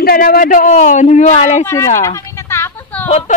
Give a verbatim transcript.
Dalawa doon, humiwalay sila. Kami natapos oh.